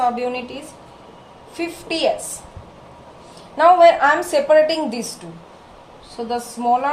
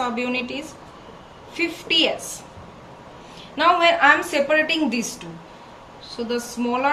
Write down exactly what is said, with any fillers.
subunit is fifty s. Now when I am separating these two, so the smaller